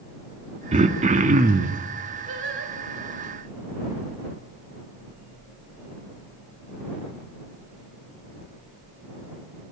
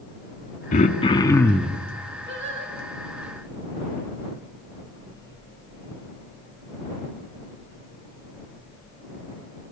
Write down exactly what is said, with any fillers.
(no speech)